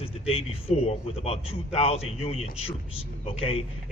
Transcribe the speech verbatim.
is the day before with about two thousand Union troops, okay?